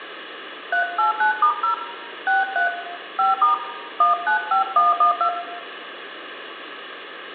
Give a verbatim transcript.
(no speech)